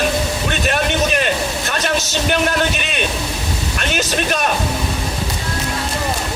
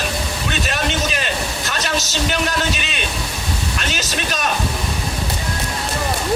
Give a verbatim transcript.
우리 대한민국의 가장 신명나는 길이 아니겠습니까?